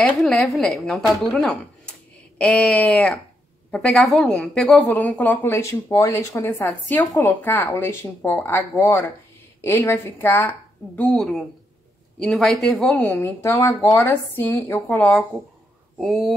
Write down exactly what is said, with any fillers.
Leve, leve, leve. Não tá duro, não. É... Pra pegar volume. Pegou o volume, coloca o leite em pó e leite condensado. Se eu colocar o leite em pó agora, ele vai ficar duro e não vai ter volume. Então, agora sim, eu coloco o